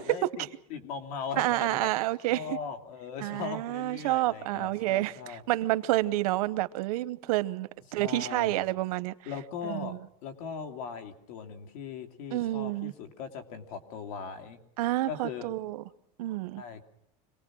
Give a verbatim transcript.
เฮ้ยติดติดมอมเมาอ่าอ่าอ่าโอเคชอบเอออ่าชอบชเรื่ออยๆอะไรอบอ่าเงี้ยโอเคชอบชอบมันมันเพลินดีเนาะมันแบบเอ้ยมันเพลินเจอใช่ ที่ใช่อะไรประมาณเนี้ยแล้วก็เออแล้วก็ไวน์อีกตัวหนึ่งที่ที่อืชอบที่สุดมก็จะเป็นพอร์โตไวน์อ่าก็คือพอโตอืมใช่